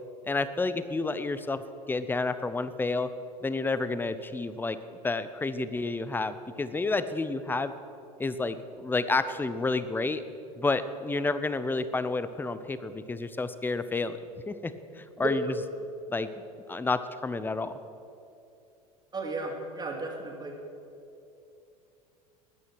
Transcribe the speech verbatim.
And I feel like if you let yourself get down after one fail, then you're never gonna achieve like the crazy idea you have, because maybe that idea you have is like like actually really great, but you're never gonna really find a way to put it on paper because you're so scared of failing, or you're just like not determined at all. Oh yeah, yeah, definitely.